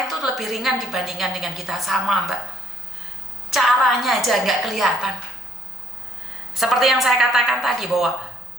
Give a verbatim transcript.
itu lebih ringan dibandingkan dengan kita. Sama Mbak, caranya aja nggak kelihatan. Seperti yang saya katakan tadi, bahwa